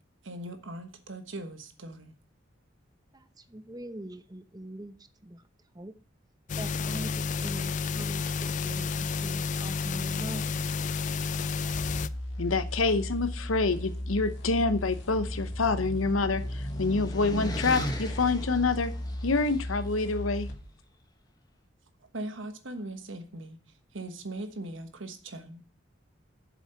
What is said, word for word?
And you aren't the Jews story. That's really an elite but hope that I In that case, I'm afraid you, you're damned by both your father and your mother. When you avoid one trap, you fall into another. You're in trouble either way. My husband will save me. He's made me a Christian.